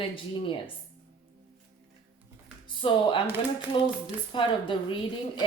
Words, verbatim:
A genius. So I'm going to close this part of the reading.